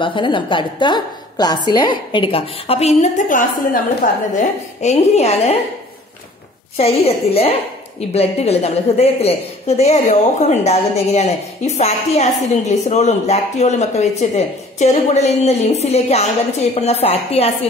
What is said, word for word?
നിർവഹണം നമുക്ക് അടുത്ത ക്ലാസ്സിൽ എടുക്കാം. അപ്പൊ ഇന്നത്തെ ക്ലാസ്സിൽ നമ്മൾ പറഞ്ഞത് എങ്ങനെയാണ് ശരീരത്തില് ഈ ബ്ലഡുകൾ നമ്മൾ ഹൃദയത്തിലെ ഹൃദയ രോഗം ഉണ്ടാകുന്നത് എങ്ങനെയാണ്. ഈ ഫാറ്റി ആസിഡും ഗ്ലിസറോളും ലാക്ടിയോളും ഒക്കെ വെച്ചിട്ട് ചെറുകുടലിൽ നിന്ന് ലിംഫിലേക്ക് ആങ്കർ ചെയ്യപ്പെടുന്ന ഫാറ്റി ആസിഡ്